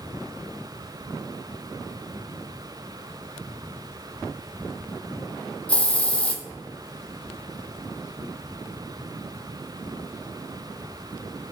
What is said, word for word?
(no speech)